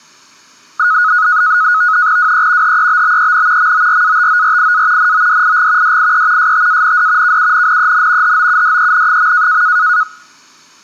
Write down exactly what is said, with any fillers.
(no speech)